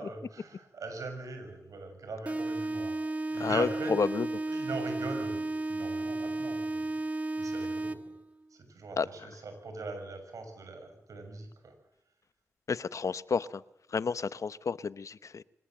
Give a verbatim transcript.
à jamais, euh, voilà, gravé dans la mémoire. Ah ouais, probablement. Il en rigole énormément maintenant, mais c'est rigolo. C'est toujours attaché à ça pour dire la, la force de la, de la musique, quoi. Ouais, ça transporte, hein. Vraiment, ça transporte la musique. C'est